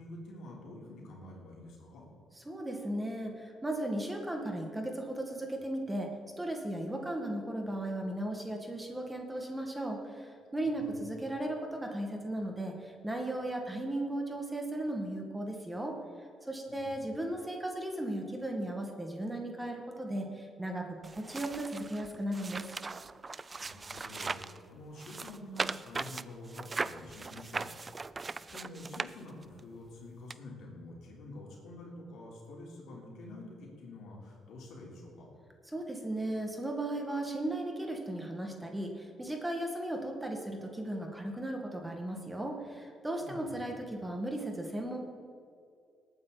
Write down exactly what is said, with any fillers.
グっていうのはどういうふうに考えればいいですか？そうですね。まずにしゅうかんかんからいっかげつほど続けてみて、ストレスや違和感が残る場合は見直しや中止を検討しましょう。無理なく続けられることが大切なので、内容やタイミングを調整するのも有効ですよ。そして自分の生活リズムや気分に合わせて柔軟に変えることで、長く心地よく続けやすくなるんです。その習慣のポイントをお聞きしたいんですが、これ小さな工夫を積み重ねても気分が落ち込んだりとかストレスが抜けない時っていうのはどうしたらいいでしょうか？そうですね。その場合は信頼できる人に話したり、短い休みを取ったりすると気分が軽くなることがありますよ。どうしても辛い時は無理せず専門